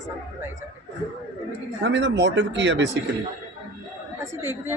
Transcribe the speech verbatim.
Ma'am ਇਹਦਾ motive ਕੀ ਹੈ basically? ਅਸੀਂ ਦੇਖਦੇ